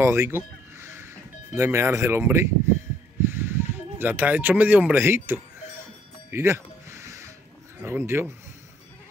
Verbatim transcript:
Odico de mearse el hombre. Ya está hecho medio hombrecito. Mira. Cago en Dios.